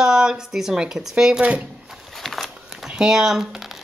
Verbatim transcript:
dogs. These are my kids' favorite. Ham.